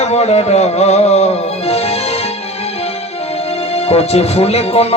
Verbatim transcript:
কচি ফুলে কোন